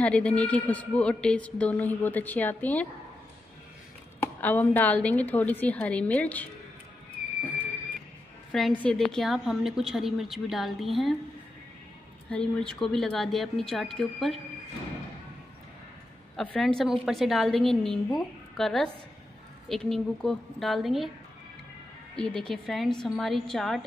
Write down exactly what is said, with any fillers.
हरे धनिया की खुशबू और टेस्ट दोनों ही बहुत अच्छे आते हैं। अब हम डाल देंगे थोड़ी सी हरी मिर्च। फ्रेंड्स ये देखिए आप, हमने कुछ हरी मिर्च भी डाल दी हैं। हरी मिर्च को भी लगा दिया अपनी चाट के ऊपर। अब फ्रेंड्स हम ऊपर से डाल देंगे नींबू का रस। एक नींबू को डाल देंगे। ये देखिए फ्रेंड्स, हमारी चाट